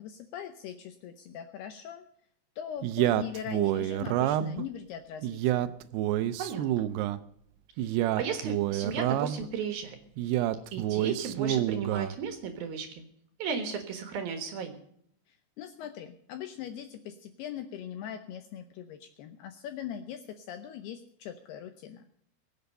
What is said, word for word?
высыпается и чувствует себя хорошо, то Я вполне вероятнее, твой что нарушенные раб, не вредят я развитию. твой Понятно. слуга. А Я если твой семья, допустим, раб, переезжает, я и твой дети больше принимают слуга. местные привычки, или они все-таки сохраняют свои? Но смотри, обычно дети постепенно перенимают местные привычки, особенно если в саду есть четкая рутина.